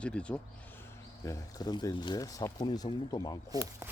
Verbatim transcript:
질이죠. 예, 그런데 이제 사포닌 성분도 많고